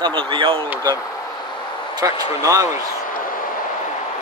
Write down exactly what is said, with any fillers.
Some of the old um, trucks when I was